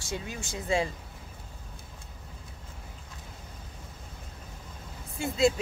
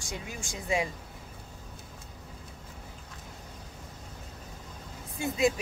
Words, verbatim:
chez lui ou chez elle. six d'épée.